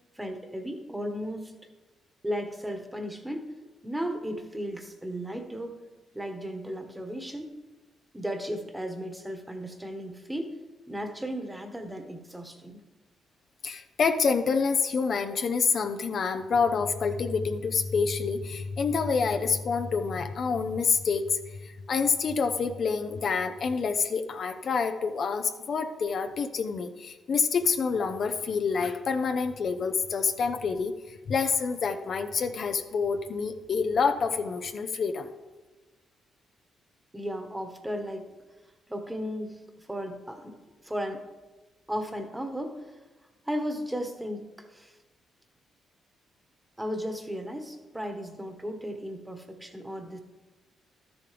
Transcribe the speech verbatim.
felt heavy, almost like self punishment. Now it feels lighter, like gentle observation. That shift has made self understanding feel nurturing rather than exhausting. That gentleness you mention is something I am proud of cultivating too, especially in the way I respond to my own mistakes. Instead of replaying them endlessly, I try to ask what they are teaching me. Mistakes no longer feel like permanent labels, just temporary lessons. That mindset has brought me a lot of emotional freedom. Yeah, after like talking for uh, for an half an hour, I was just think I was just realized pride is not rooted in perfection or the